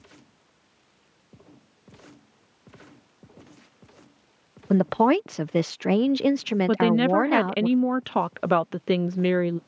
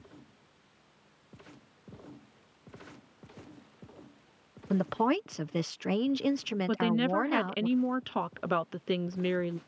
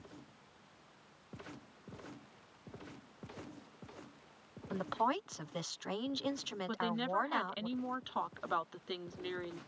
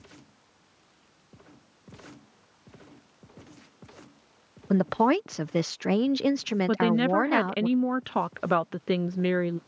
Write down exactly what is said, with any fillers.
When the points of this strange instrument But they are never worn had out, any more talk about the things Mary